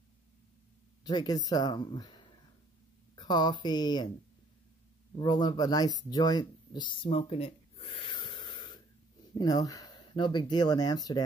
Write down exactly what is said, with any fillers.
drinking some coffee and rolling up a nice joint, just smoking it. You know, no big deal in Amsterdam.